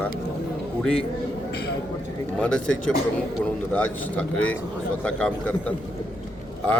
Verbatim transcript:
पुढे मनसेचे प्रमुख म्हणून राज ठाकरे स्वतः काम करतात